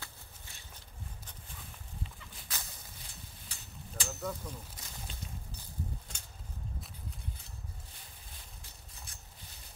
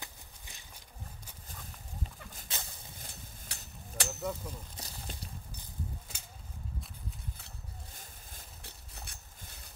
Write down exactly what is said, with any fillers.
Sono.